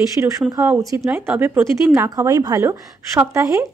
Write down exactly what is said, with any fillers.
বেশি রসুন খাওয়া উচিত নয়, তবে প্রতিদিন না খাওয়াই ভালো। সপ্তাহে